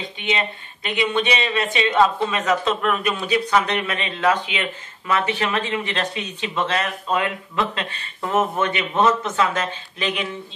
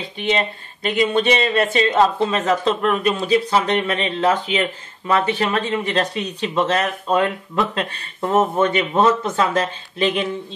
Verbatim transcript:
Tasty है। लेकिन मुझे वैसे आपको मैं ज़्यादा तौर पर जो मुझे पसंद है, जो मैंने लास्ट ईयर मालती शर्मा जी ने मुझे रेसिपी दी थी बगैर ऑयल वो मुझे बहुत पसंद है। लेकिन